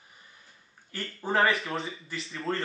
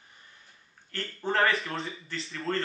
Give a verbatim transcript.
Y una vez que hemos distribuido